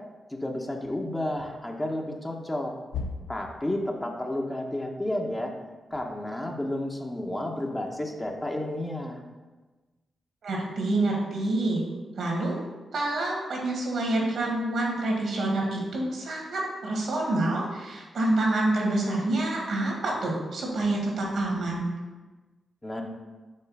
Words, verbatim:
juga bisa diubah agar lebih cocok. Tapi tetap perlu kehati-hatian ya, karena belum semua berbasis data ilmiah. Ngerti-ngerti. Lalu, kalau penyesuaian ramuan tradisional itu sangat personal, tantangan terbesarnya apa tuh supaya tetap aman? Nah,